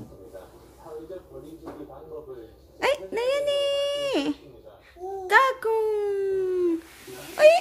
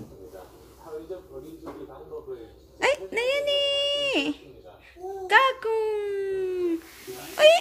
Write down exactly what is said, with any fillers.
Ay, Nayani! Kakong! Ay,